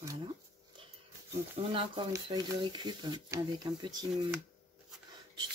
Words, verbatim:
Voilà. Donc on a encore une feuille de récup avec un petit